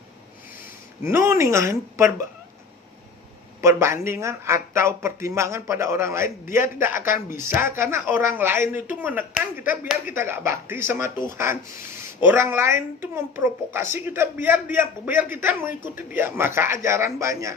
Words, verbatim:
No dengan per, perbandingan atau pertimbangan pada orang lain, dia tidak akan bisa, karena orang lain itu menekan kita biar kita gak bakti sama Tuhan. Orang lain itu memprovokasi kita biar dia biar kita mengikuti dia. Maka ajaran banyak.